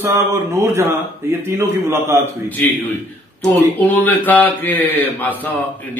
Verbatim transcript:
साहब और नूरजहां, ये तीनों की मुलाकात हुई? जी हुई। तो उन्होंने कहा कि मासा